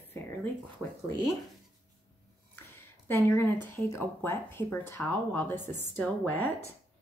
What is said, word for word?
fairly quickly. Then you're going to take a wet paper towel while this is still wet